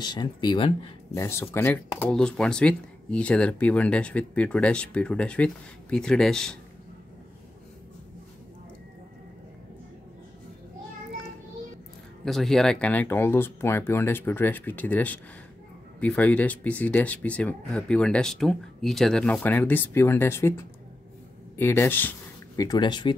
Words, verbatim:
and P one dash. So connect all those points with each other, P one dash with P two dash, P two dash with P three dash. Okay, so here I connect all those points P one dash, P two dash, P three dash, P five dash, P six dash, P seven, uh, P one dash to each other. Now connect this P one dash with A dash, P two dash with